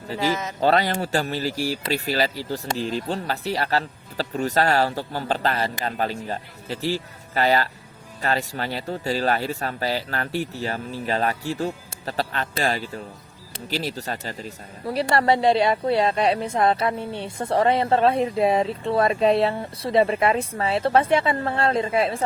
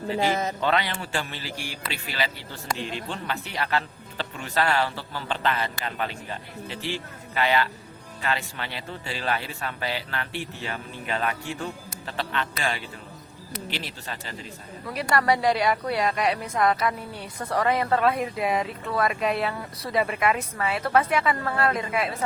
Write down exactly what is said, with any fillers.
Benar. Jadi orang yang udah memiliki privilege itu sendiri pun pasti akan tetap berusaha untuk mempertahankan paling enggak. Jadi kayak karismanya itu dari lahir sampai nanti dia meninggal lagi itu tetap ada gitu loh. Mungkin itu saja dari saya. Mungkin tambahan dari aku ya, kayak misalkan ini seseorang yang terlahir dari keluarga yang sudah berkarisma itu pasti akan mengalir, kayak misalkan